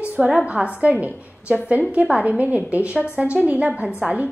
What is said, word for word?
स्वरा भास्कर ने जब फिल्म के बारे में निर्देशक संजय लीला भंसाली